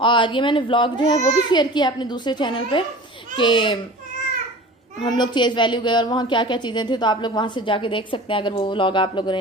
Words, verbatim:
और ये मैंने व्लॉग जो है वो भी शेयर किया अपने दूसरे चैनल पे कि हम लोग चेज वैल्यू गए और वहाँ क्या क्या चीज़ें थी, तो आप लोग वहाँ से जाके देख सकते हैं अगर वो व्लॉग आप लोगों ने